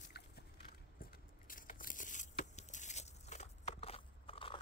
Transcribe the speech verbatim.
(no speech)